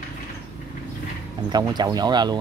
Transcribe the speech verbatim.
Thành công cái chậu nhổ ra luôn.